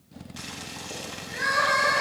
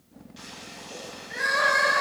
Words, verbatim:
(no speech)